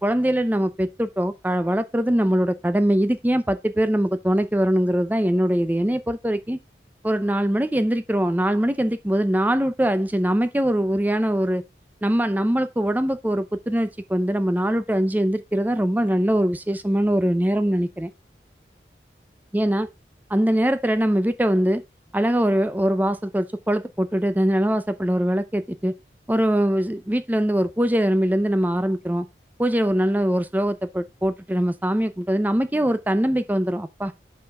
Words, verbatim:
குழந்தைகள நம்ம பெத்துட்டோம். க வளர்க்குறது நம்மளோட கடமை. இதுக்கு ஏன் பத்து பேர் நமக்கு துணைக்கு வரணுங்கிறது தான் என்னோட இது. என்னைய பொறுத்தவரைக்கும் ஒரு நாலு மணிக்கு எந்திரிக்கிறோம். நாலு மணிக்கு எந்திரிக்கும்போது நாலு டூ அஞ்சு நமக்கே ஒரு உரியான ஒரு நம்ம நம்மளுக்கு உடம்புக்கு ஒரு புத்துணர்ச்சிக்கு வந்து நம்ம நாலு டூ அஞ்சு எந்திரிக்கிறது தான் ரொம்ப நல்ல ஒரு விசேஷமான ஒரு நேரம்னு நெனைக்கிறேன். ஏன்னா, அந்த நேரத்தில நம்ம வீட்ட வந்து அழகா ஒரு ஒரு வாசல் தெளிச்சு, கோலத்த போட்டுட்டு, அந்த நிலவாசப்படில ஒரு விளக்கேத்திட்டு, ஒரு வீட்ல இருந்து ஒரு பூஜை அறைமையிலேருந்து நம்ம ஆரம்பிக்கிறோம். பூஜையில ஒரு நல்ல ஒரு ஸ்லோகத்த போட் போட்டுட்டு நம்ம சாமிய கும்பிட்டது நமக்கே ஒரு தன்னம்பிக்கை வந்துரும். அப்பா!